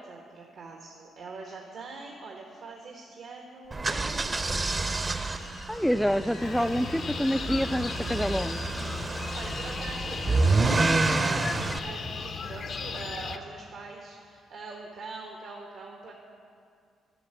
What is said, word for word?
por acaso. Ela já tem, olha, faz este ano... Ah, eu já, já tive algum tempo, eu também queria arranjar esta cadela longa. Olha, aos meus pais, um cão, um cão, um cão,